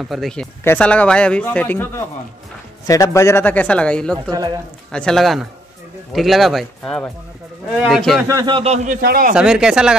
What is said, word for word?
यहाँ पर देखिए कैसा लगा भाई अभी सेटिंग सेटअप बज रहा था, कैसा लगा ये लोग? तो अच्छा लगा ना, ठीक लगा भाई? हाँ भाई देखिए समीर कैसा लगा?